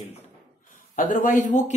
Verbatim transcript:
otherwise वो